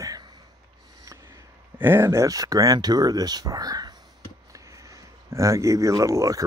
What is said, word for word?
And that's Grand Tour this far. I'll give you a little look